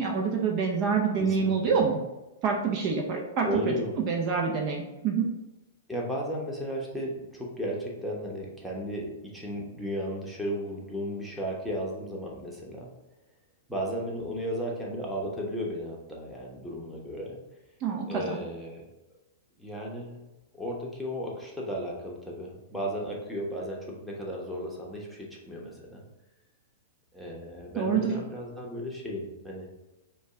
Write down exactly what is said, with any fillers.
Ya, orada da böyle benzer bir deneyim oluyor mu? Farklı bir şey yaparak, farklı pratik Oluyor. ama benzer bir deneyim. Hı hı. Ya, bazen mesela, işte, çok gerçekten, hani, kendi için dünyanın dışarı vurduğum bir şarkı yazdığım zaman mesela, bazen beni onu yazarken bile ağlatabiliyor beni hatta, yani, durumuna göre. A, o kadar. Eee, yani, oradaki o akışla da alakalı tabii. Bazen akıyor, bazen çok ne kadar zorlasan da hiçbir şey çıkmıyor mesela. Eee, ben o Doğrudur. yüzden biraz daha böyle şeyim, hani